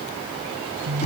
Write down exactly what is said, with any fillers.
(no speech)